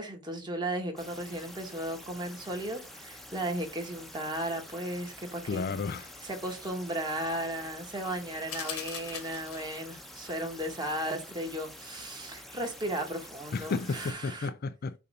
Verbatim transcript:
entonces yo la dejé cuando recién empezó a comer sólido, la dejé que se untara, pues, que para que Claro. se acostumbrara, se bañara en avena, bueno, eso era un desastre, yo respiraba profundo.